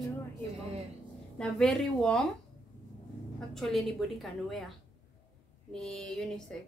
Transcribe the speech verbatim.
no, hivyo. Eh, na very warm. Actually ni body can wear. Ni unisex.